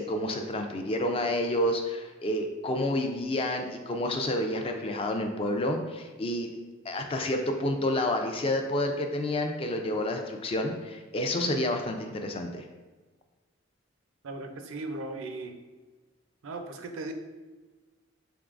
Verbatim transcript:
cómo se transfirieron a ellos, eh, cómo vivían y cómo eso se veía reflejado en el pueblo y hasta cierto punto la avaricia de poder que tenían que los llevó a la destrucción. Eso sería bastante interesante. La verdad que sí, bro. Y no, pues que te,